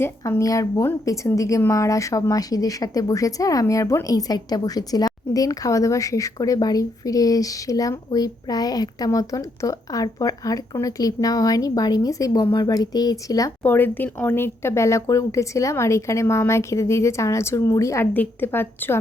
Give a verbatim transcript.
আমি আর বোন পেছন দিকে মারা সব মাসিদের সাথে বসেছে আর আমি আর বোন এই সাইডটা বসেছিলাম। দিন খাওয়া দাওয়া শেষ করে বাড়ি ফিরে এসেছিলাম ওই প্রায় একটা মতন। তো তারপর আর কোনো ক্লিপ নেওয়া হয়নি, বাড়ি মিস এই বম্মার বাড়িতেই ছিলাম। পরের দিন অনেকটা বেলা করে উঠেছিলাম আর এখানে মা মায় খেতে দিয়েছে চানাচুর মুড়ি। আর দেখতে পাচ্ছ